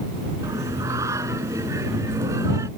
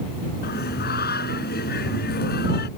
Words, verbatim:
(no speech)